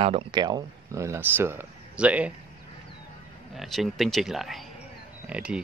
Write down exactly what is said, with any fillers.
lao động kéo rồi là sửa rễ trên tinh chỉnh lại thì